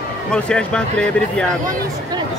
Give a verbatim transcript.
Malcés barra Trey abreviado.